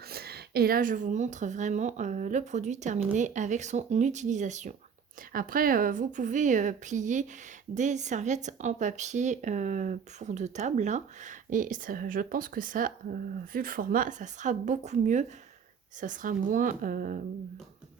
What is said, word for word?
Et là, je vous montre vraiment euh, le produit terminé avec son utilisation. Après, euh, vous pouvez euh, plier des serviettes en papier euh, pour de table, hein, et ça, je pense que ça, euh, vu le format, ça sera beaucoup mieux, ça sera moins, euh,